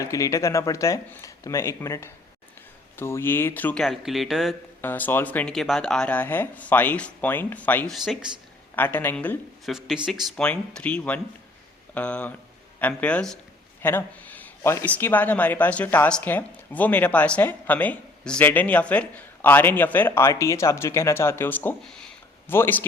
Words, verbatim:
Calculator करना पड़ता है। तो मैं एक मिनट, तो ये थ्रू कैलकुलेटर सॉल्व करने के बाद आ रहा है five point five six eight an angle fifty six point three one Ampere's, है ना। और इसके बाद हमारे पास जो टास्क है वो मेरे पास है, हमें जेड एन या फिर आर एन या फिर आर टी एच, आप जो कहना चाहते हो उसको, वो इसके